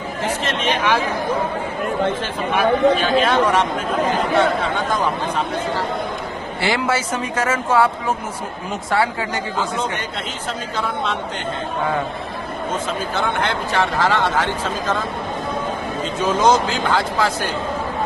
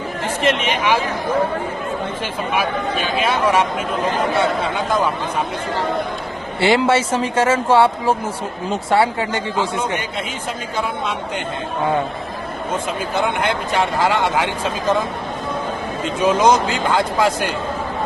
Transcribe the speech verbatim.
इसके लिए आज उनसे संवाद किया गया और आपने जो लोगों का कहना था वो आपने सामने सुना। एम बाई समीकरण को आप लोग नुकसान करने की कोशिश कर एक ही समीकरण मानते हैं। वो समीकरण है विचारधारा आधारित समीकरण कि जो लोग भी भाजपा से